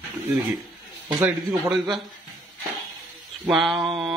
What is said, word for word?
దీనికి ఒకసారి ఇటు ఫోటో తీరా.